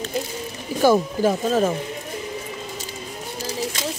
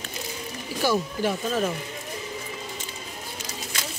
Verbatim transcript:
Ikaw, kuda pa na daw. Nanay sauce.